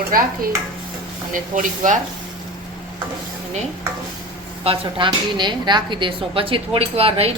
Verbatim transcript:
રાખી અને થોડીક વાર એને પાછો ઢાંકીને રાખી દેશું. પછી થોડીક વાર રહી